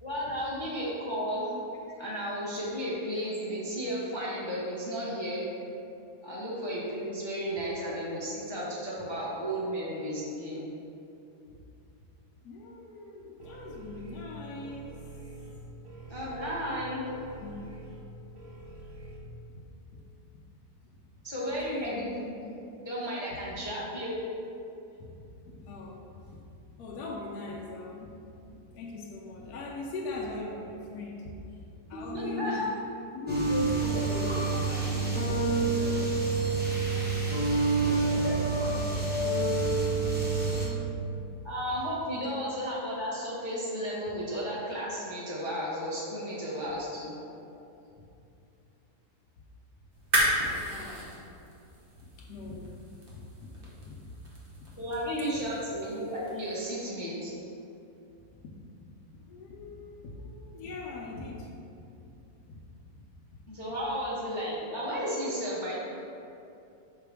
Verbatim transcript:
Well, I'll give you a call and I'll schedule a place. If it's here, fine. But if it's not here, I'll look for a place very nice and then we'll sit down to talk about old memories again. Mm, that will be nice. All right. So where are you heading to? Don't mind, I can drop you. Oh, oh, that would be nice. Um, thank you so much. And you see, that's why you're my friend. I'll be. I hope you don't also have other surface level with other classmates of ours or schoolmates of ours too. No. So have you reached out to me, like your seatmate? Yeah, I did. So how was it like? And where is he, sir, by the way?